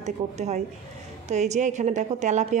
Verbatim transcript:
করতে হয়। তো এই যে এখানে দেখো তেলাপিয়া